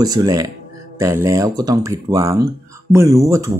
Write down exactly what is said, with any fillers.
เสียแหละแต่แล้วก็ต้องผิดหวังเมื่อรู้ว่าถูก